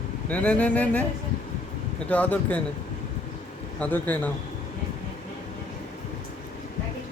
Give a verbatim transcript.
নে নে নে নে নে এটা আদর খেয়ে নে, আদর খেয়ে নাও।